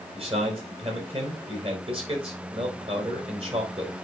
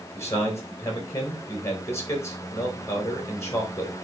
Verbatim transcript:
Besides pemmican, he had biscuits, milk powder, and chocolate.